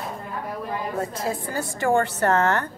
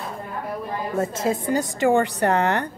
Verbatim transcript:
Latissimus dorsi.